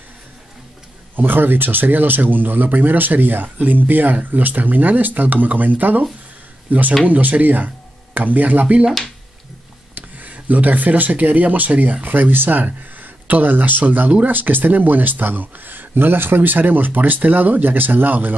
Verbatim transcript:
O mejor dicho, sería lo segundo. Lo primero sería limpiar los terminales, tal como he comentado. Lo segundo sería cambiar la pila. Lo tercero que haríamos sería revisar todas las soldaduras que estén en buen estado. No las revisaremos por este lado, ya que es el lado de los